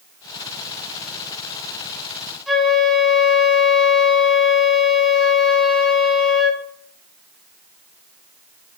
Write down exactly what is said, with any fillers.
(no speech)